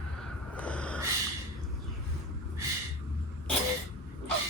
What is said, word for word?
(no speech)